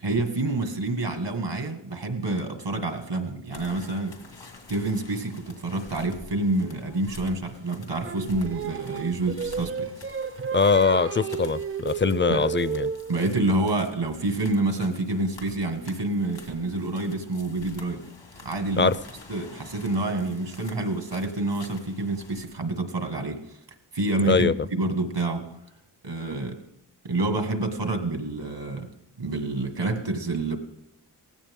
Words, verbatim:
هي في ممثلين بيعلقوا معايا بحب اتفرج على افلامهم، يعني انا مثلا كيفن سبيسي كنت اتفرجت عليه في فيلم قديم شويه، مش عارف لو انت عارفه، اسمه ذا يوجوال سسبكت. اه شفته طبعا، فيلم عظيم يعني. بقيت اللي هو لو في فيلم مثلا في كيفن سبيسي، يعني في فيلم كان نزل قريب اسمه بيبي درايف، عادي عارف، حسيت ان هو يعني مش فيلم حلو، بس عرفت ان هو مثلا في كيفن سبيسي فحبيت اتفرج عليه. في ايوه امريكان فاهم. في برضه بتاعه، آه، اللي هو بحب اتفرج بال بالكاركترز اللي